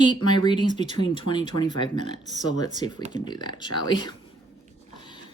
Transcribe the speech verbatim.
keep my readings between twenty and twenty-five minutes. So let's see if we can do that, shall we?